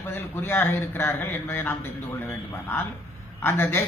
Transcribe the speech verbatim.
பதில் குறியாக இருக்கிறார்கள் என்பதை நாம் தெரிந்து கொள்ள வேண்டுமானால் அந்த தேச